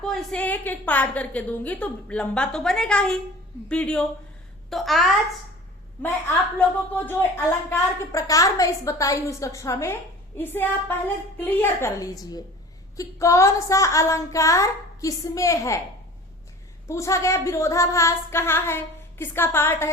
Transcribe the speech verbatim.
को इसे एक एक पार्ट करके दूंगी तो लंबा तो बनेगा ही वीडियो। तो आज मैं आप लोगों को जो अलंकार के प्रकार मैं इस बताई हूं इस कक्षा में, इसे आप पहले क्लियर कर लीजिए कि कौन सा अलंकार किसमें है। पूछा गया विरोधाभास कहाँ है, किसका पार्ट है।